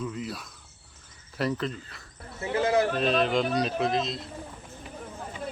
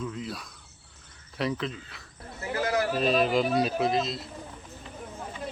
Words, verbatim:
ਵੀ ਆ thank you ਇਹ ਗੱਲ ਨਿਕਲ ਗਈ।